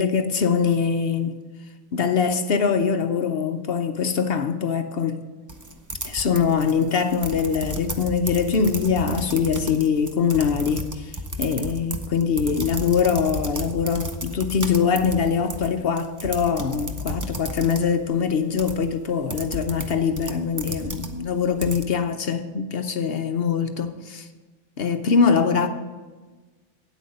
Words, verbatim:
delegazioni dall'estero, io lavoro un po' in questo campo, ecco. Sono all'interno del, del comune di Reggio Emilia sugli asili comunali e quindi lavoro, lavoro tutti i giorni dalle otto alle quattro, quattro, quattro e mezza del pomeriggio, poi dopo la giornata libera, quindi è un lavoro che mi piace, mi piace molto. Eh, prima ho lavorato